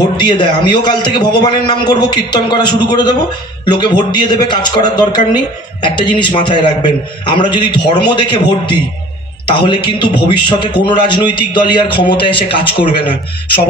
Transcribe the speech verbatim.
Vote দিয়ে দেয়। আমিও কাল থেকে ভগবানের নাম করব, কীর্তন করা শুরু করে দেবো, লোকে ভোট দিয়ে দেবে, কাজ করার দরকার নেই। একটা জিনিস মাথায় রাখবেন, আমরা যদি ধর্ম দেখে ভোট দিই তাহলে কিন্তু ভবিষ্যতে কোনো রাজনৈতিক দলই আর ক্ষমতায় এসে কাজ করবে না। সব